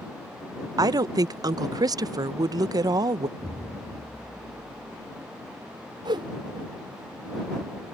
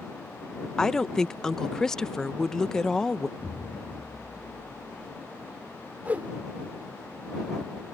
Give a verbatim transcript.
I don't think Uncle Christopher would look at all